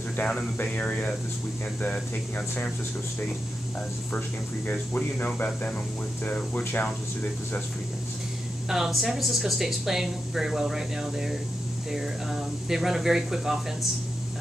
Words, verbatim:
They're down in the Bay Area this weekend, uh, taking on San Francisco State uh, as the first game for you guys. What do you know about them, and what uh, what challenges do they possess for you guys? Um, San Francisco State's playing very well right now. They're they're um, they run a very quick offense.